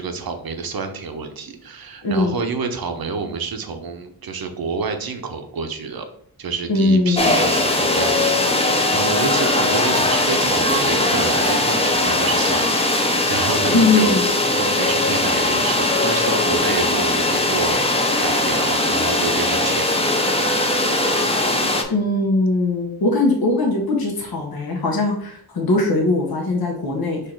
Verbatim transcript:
这个草莓的酸甜问题。然后因为草莓我们是从就是国外进口过去的，就是第一批的，然后我们是把它然后呢嗯，我感觉我感觉不止草莓，好像很多水果，我发现在国内